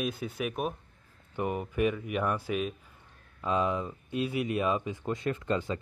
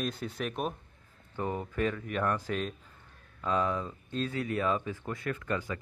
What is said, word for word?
इस हिस्से को, तो फिर यहाँ से इजीली आप इसको शिफ्ट कर सकते